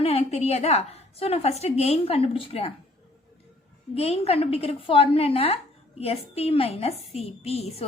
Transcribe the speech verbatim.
எனக்கு தெரியாதா? ஸோ நான் ஃபஸ்ட்டு கெயின் கண்டுபிடிச்சிக்கிறேன். கெயின் கண்டுபிடிக்கிறதுக்கு ஃபார்முலா என்ன? SP minus CP. ஸோ